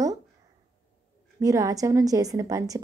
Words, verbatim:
మీరు ఆచమనం చేసిన పంచ